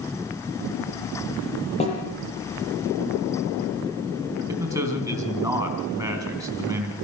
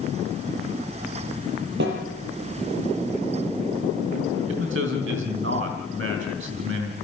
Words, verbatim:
Hypnotism is not magic. I mean,